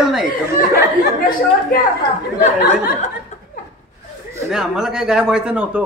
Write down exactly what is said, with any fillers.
नाही आम्हाला काय गायब व्हायचं नव्हतं.